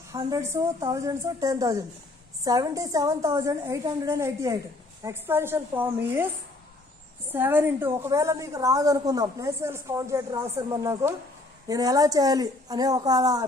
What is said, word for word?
hundreds, thousands, ten thousand. seventy-seven thousand eight hundred eighty-eight. Expansion form is seven into ఒకవేళ మీకు రాదు అనుకుందాం place wells count చేయడం రాదు సార్ మరి నాకు నేను ఎలా చేయాలి అనే ఒక